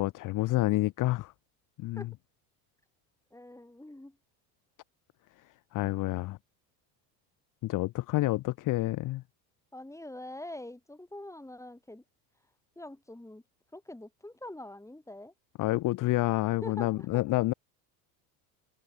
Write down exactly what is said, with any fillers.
뭐 잘못은 아니니까. 음, 음, 아이고야. 이제 어떡하냐, 어떡해. 아니, 왜? 이 정도면은 걔- 그냥 좀 그렇게 높은 편은 아닌데? 아이고, 두야, 아이고, 남, 남, 남,